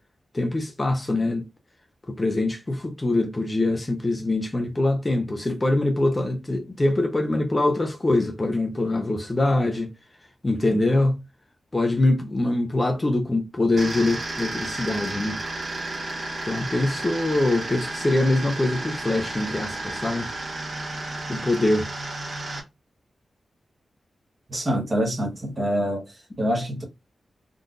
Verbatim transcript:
tempo e espaço, né? Para o presente e para o futuro. Ele podia simplesmente manipular tempo. Se ele pode manipular te- tempo, ele pode manipular outras coisas. Pode manipular a velocidade, entendeu? Pode mi- manipular tudo com poder de ele- eletricidade, né? Então penso, penso que seria a mesma coisa que o Flash, entre aspas, sabe? O poder. Interessante, interessante. É, eu acho que